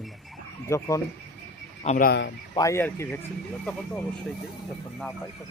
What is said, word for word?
যখন আমরা পাই আর কি ভ্যাকসিনগুলো তখন তো অবশ্যই দিই, যখন না পাই তখন